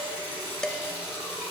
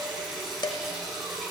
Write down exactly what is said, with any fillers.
(no speech)